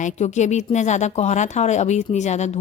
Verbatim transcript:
क्योंकि अभी इतना ज़्यादा कोहरा था और अभी इतनी ज़्यादा